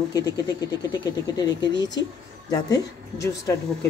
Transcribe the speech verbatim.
কেটে কেটে কেটে কেটে কেটে কেটে রেখে দিয়েছি যাতে জুসটা ঢোকে